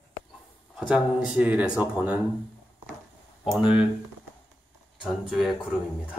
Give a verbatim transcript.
화장실에서 보는 오늘 전주의 구름입니다.